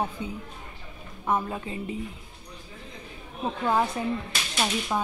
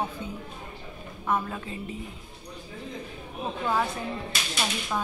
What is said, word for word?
Coffee, आंवला candy, मुखवास and शाही पान।